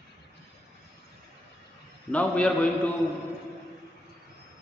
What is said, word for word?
Now we are going to